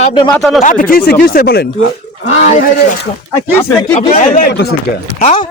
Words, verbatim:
আপনি মাথা নষ্ট কি কি বলেন?